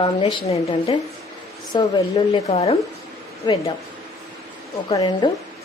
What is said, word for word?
combination ఏంటంటే so వెల్లుల్లి కారం వేద్దాం, ఒక రెండు